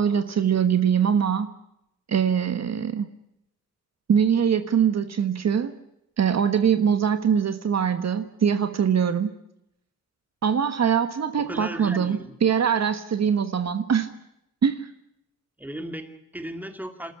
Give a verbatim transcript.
öyle hatırlıyor gibiyim ama eee, Münih'e yakındı çünkü. Eee, orada bir Mozart'in müzesi vardı diye hatırlıyorum. Ama hayatına O pek kadar bakmadım. Bir ara araştırayım o zaman. benim beklediğimden çok farklı